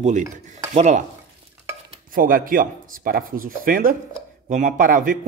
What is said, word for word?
boleta. Bora lá. Folgar aqui, ó, esse parafuso fenda. Vamos aparar, ver